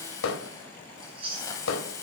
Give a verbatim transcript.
(no speech)